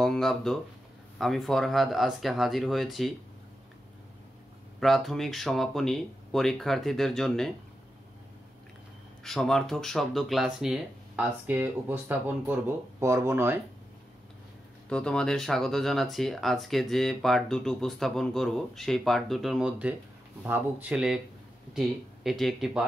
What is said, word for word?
বঙ্গাব্দ আমি ফরহাদ আজকে হাজির হয়েছি প্রাথমিক সমাপনী পরীক্ষার্থীদের জন্য সমার্থক শব্দ ক্লাস নিয়ে আজকে উপস্থাপন করব পর্ব নয়। তো তোমাদের স্বাগত জানাচ্ছি। আজকে যে পার্ট দুটো উপস্থাপন করব সেই পার্ট দুটোর মধ্যে ভাবুক ছেলেটি এটি একটি পার্ট।